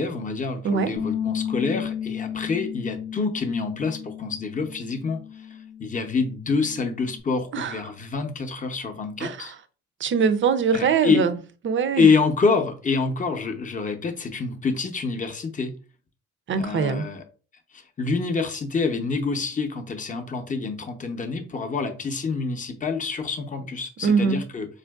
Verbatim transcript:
on va dire, pour le Ouais. développement scolaire et après, il y a tout qui est mis en place pour qu'on se développe physiquement. Il y avait deux salles de sport ouverts vingt-quatre heures sur vingt-quatre, Tu me vends du heu et rêve! Ouais. et encore et encore, je je répète, c'est une petite université. Incroyable. Heu, l'université avait négocié quand elle s'est implantée il y a une trentaine d'années pour avoir la piscine municipale sur son campus. Mmh C'est-à-dire mh. que